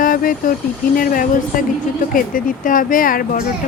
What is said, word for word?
হবে, তো টিফিনের ব্যবস্থা কিছু তো খেতে দিতে হবে। আর বড়টা